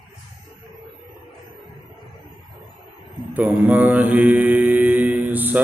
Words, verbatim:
ਤੁਮ ਹੀ